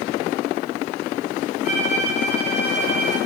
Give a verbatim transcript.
(no speech)